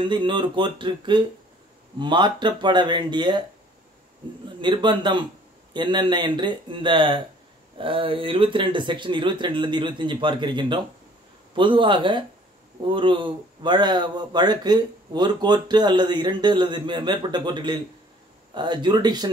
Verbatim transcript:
இன்னொரு கோர்ட்டிற்கு மாற்றப்பட வேண்டிய நிர்பந்தம் என்னென்ன என்று இந்த இருபத்தி ரெண்டு செக்ஷன் இருபத்தி ரெண்டுலேருந்து இருபத்தஞ்சு பார்க்க இருக்கின்றோம். பொதுவாக ஒரு வழ வழக்கு ஒரு கோர்ட்டு அல்லது இரண்டு அல்லது மேற்பட்ட கோர்ட்டுகளில் ஜூரிடிக்ஷன்